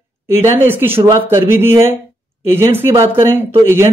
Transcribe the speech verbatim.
ईडा ने इसकी शुरुआत कर भी दी है। एजेंट्स की बात करें तो एजेंट